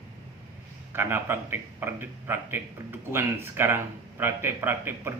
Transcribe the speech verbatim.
Karena praktek-praktek praktek perdukungan sekarang, praktek-praktek